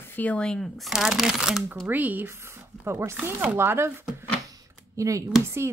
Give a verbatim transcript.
feeling sadness and grief, but we're seeing a lot of, you know, we see